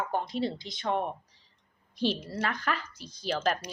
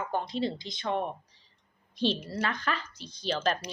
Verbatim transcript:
กองที่หนึ่งที่ชอบหินนะคะสีเขียวแบบนี้